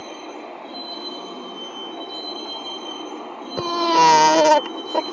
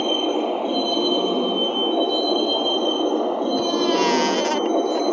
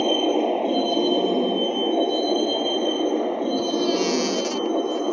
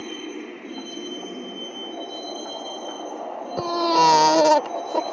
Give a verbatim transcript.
(no speech)